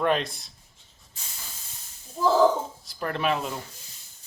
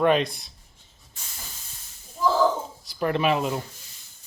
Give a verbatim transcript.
Rice. Whoa! Spread them out a little.